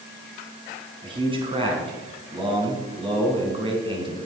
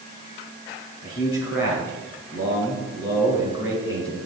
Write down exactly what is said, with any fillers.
A huge crag, long, low, and gray painted,